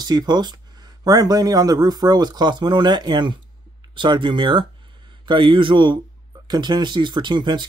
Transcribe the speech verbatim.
C-post. Ryan Blaney on the roof rail with cloth window net and side view mirror. Got your usual contingencies for Team Penske